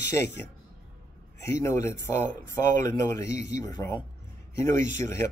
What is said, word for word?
shaking. He know that fall, fall and know that he, he was wrong. He know he should have helped